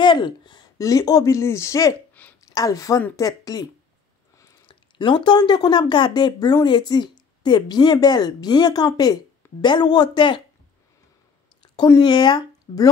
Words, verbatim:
elle, li obligé à vendre tête li. Longtemps de qu'on a regardé Blondetti, t'es bien belle, bien campée, belle rote. Qu'on y a